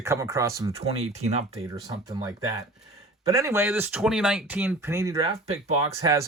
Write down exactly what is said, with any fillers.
come across some twenty eighteen update or something like that. But anyway, this twenty nineteen Panini Draft Pick box has